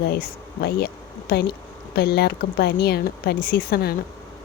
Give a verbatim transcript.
Guys വയ്യ, പനി. ഇപ്പം എല്ലാവർക്കും പനിയാണ്, പനി സീസണാണ്.